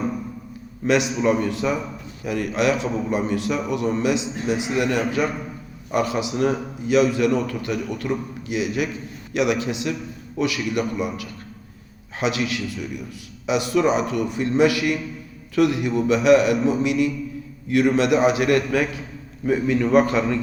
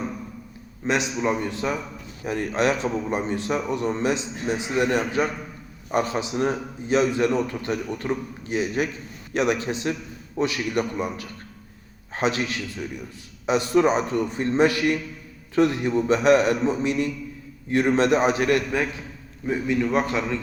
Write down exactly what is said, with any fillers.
mes bulamıyorsa, yani ayakkabı bulamıyorsa o zaman mes, mesle de ne yapacak? Arkasını ya üzerine oturtacak, oturup giyecek ya da kesip o şekilde kullanacak. Hacı için söylüyoruz. Es-sur'atu fil meşi tuzhibu beha'el mu'mini. Yürümede acele etmek müminin vakarını